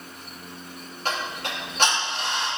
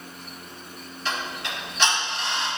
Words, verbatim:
(no speech)